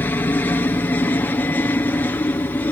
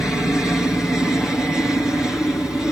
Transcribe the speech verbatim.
(no speech)